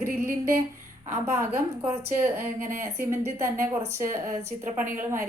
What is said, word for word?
ഗ്രില്ലിൻ്റെ ആ ഭാഗം കുറച്ച് ഇങ്ങനെ സിമെൻറ്റിൽ തന്നെ കുറച്ച് ചിത്രപ്പണികളുമായി